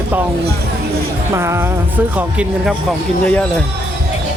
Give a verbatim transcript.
ตองมาซื้อของกินกันครับของกินเยอะๆเลย